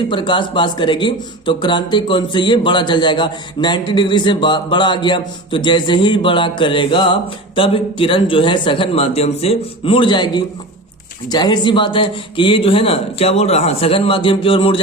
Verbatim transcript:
प्रकाश पास करेगी तो क्रांति कोण से ये बड़ा चल जाएगा, नब्बे डिग्री से बड़ा आ गया। तो जैसे ही बड़ा करेगा तब किरण जो है सघन माध्यम से मुड़ जाएगी। जाहिर सी बात है कि ये जो है ना क्या बोल रहा है, सघन माध्यम की ओर मुड़